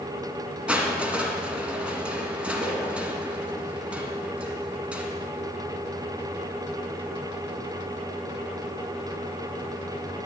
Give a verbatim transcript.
(no speech)